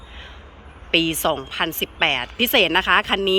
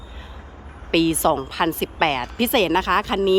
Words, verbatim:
ปีสองพันสิบแปดพิเศษนะคะคันนี้